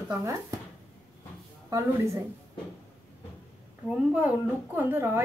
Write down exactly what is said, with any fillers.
பல்லு டிசைன் ரொம்ப லுக் வந்து ராயல்